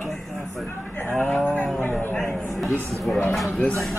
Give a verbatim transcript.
But oh, this is what I this.